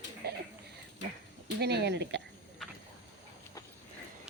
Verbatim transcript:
ഇവനെ ഞാൻ എടുക്കാം.